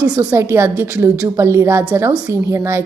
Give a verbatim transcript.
society అధ్యక్షులు Jupally Rajarao, senior నాయకులు